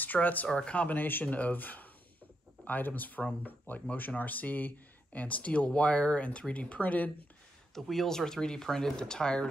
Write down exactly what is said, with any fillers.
Struts are a combination of items from like Motion R C and steel wire and three D printed. The wheels are three D printed, the tires